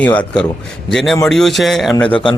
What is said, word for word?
વાત કરું, જેને મળ્યું છે એમને તો